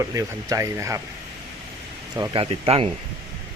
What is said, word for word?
รวดเร็วทันใจนะครับสำหรับการติดตั้ง